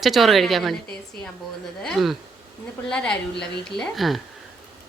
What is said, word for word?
ഉച്ചച്ചോറ് കഴിക്കാൻ വേണ്ടി ടേസ്റ്റ് ചെയ്യാൻ പോകുന്നത്. ഇന്ന് പിള്ളേരാരുമില്ല വീട്ടില്,